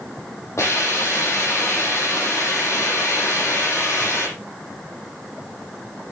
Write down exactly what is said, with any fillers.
(no speech)